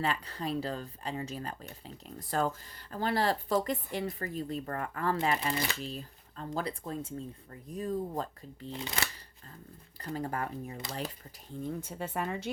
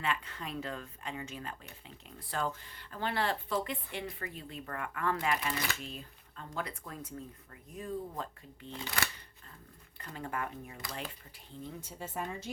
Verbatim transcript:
that kind of energy and that way of thinking. So I want to focus in for you, Libra, on that energy, on what it's going to mean for you, what could be um, coming about in your life pertaining to this energy.